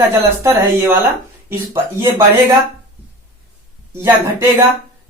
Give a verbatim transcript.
का जल स्तर है ये वाला, इस पर ये बढ़ेगा या घटेगा